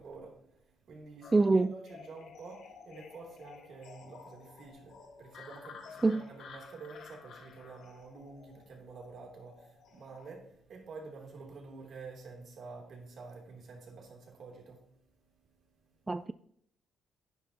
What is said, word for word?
lavoro. Quindi sì, Mh. quello c'entra un po' ed è forse anche la cosa difficile, perché sappiamo che se Mh. prendiamo una scadenza poi ci ritroviamo lunghi perché abbiamo lavorato male e poi dobbiamo solo produrre senza pensare, quindi senza abbastanza cogito. Infatti.